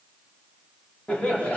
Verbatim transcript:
(no speech)